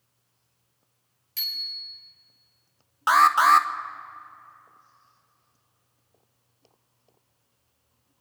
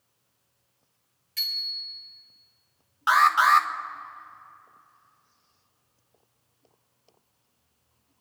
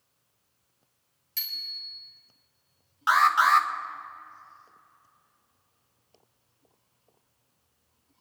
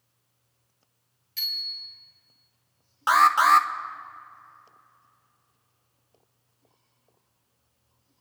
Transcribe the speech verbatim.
(no speech)